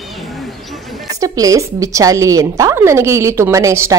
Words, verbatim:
next place ಬಿಚಾಲಿ ಅಂತ, ನನಗೆ ಇಲ್ಲಿ ತುಂಬಾನೇ ಇಷ್ಟ